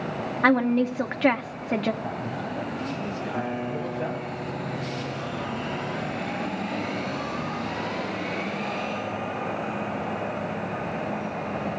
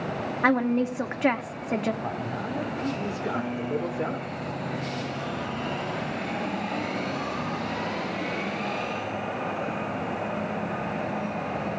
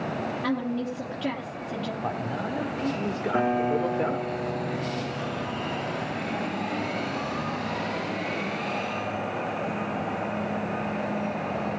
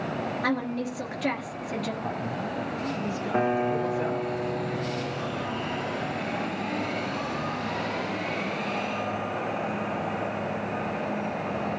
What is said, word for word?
I want a new silk dress, said Jill. She's got a little fella.